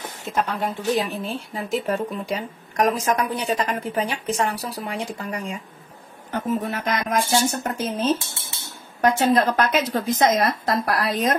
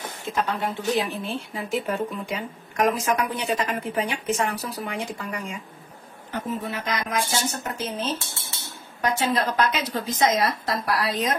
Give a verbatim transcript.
Kita panggang dulu yang ini, nanti baru kemudian kalau misalkan punya cetakan lebih banyak bisa langsung semuanya dipanggang ya. Aku menggunakan wajan seperti ini. Wajan nggak kepake juga bisa ya, tanpa air.